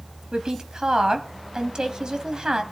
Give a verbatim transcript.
Repeat car and take his little hat